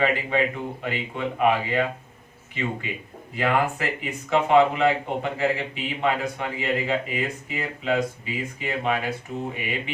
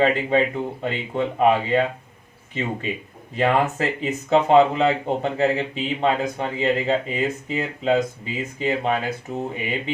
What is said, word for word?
Dividing by two और equal आ गया Q के। यहाँ से इसका फार्मूला ओपन करेंगे, पी माइनस वन की आ जाएगा ए square plus B square minus two A B